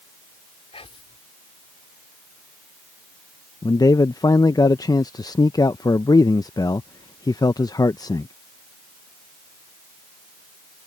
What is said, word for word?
When David finally got a chance to sneak out for a breathing spell, he felt his heart sink.